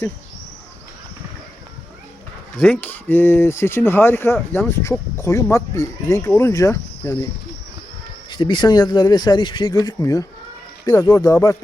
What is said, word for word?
Renk e, seçimi harika. Yalnız çok koyu mat bir renk olunca yani işte bisan yazıları vesaire hiçbir şey gözükmüyor. Biraz orada abart